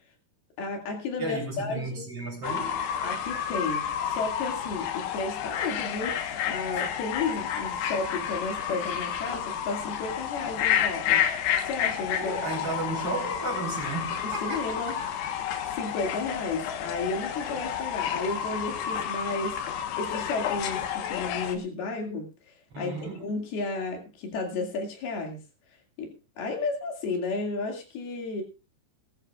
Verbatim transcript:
A- Aqui na E minha aí, você tem muitos cidade, cinemas para ir? aqui tem. Só que assim, o preço tá alto, viu? Ah, tem um, um shopping que é mais perto da minha casa que tá cinquenta reais a entrada. Você acha uma A boa? entrada no shopping ou para no cinema? O cinema, cinquenta reais. Aí eu não tenho coragem de pagar. Aí eu vou nesses mais, esses shoppings pequenininhos de bairro. Aí tem Uhum. um que, é, que tá dezessete reais. E, aí mesmo assim, né? Eu acho que